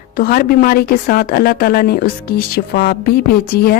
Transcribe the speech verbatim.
तो हर बीमारी के साथ अल्लाह ताला ने उसकी शिफा भी भेजी है।